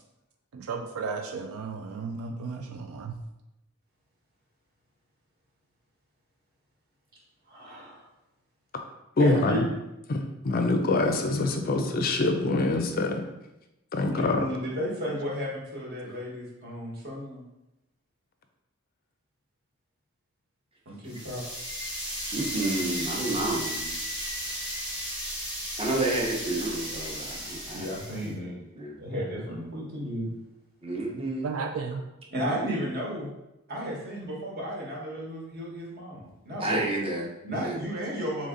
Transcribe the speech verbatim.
In trouble for that shit. I'm not doing that shit no more. Yeah, my, my new glasses are supposed to ship Wednesday. Thank God. Did they say what happened to that lady's um, son? On TikTok? Mm-hmm. I don't know. I know they had this renewal, so yeah, I seen it. They had this renewal too. Mm-hmm. What happened? And I didn't even know. I had seen him before, but I did not know that it was his mom. No, I didn't either. Not you and your mom.